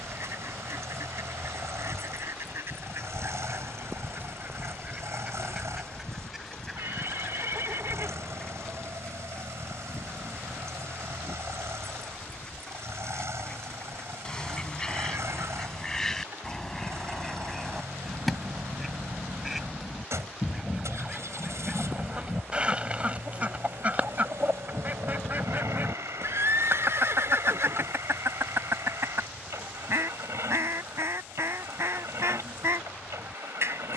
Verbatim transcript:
(no speech)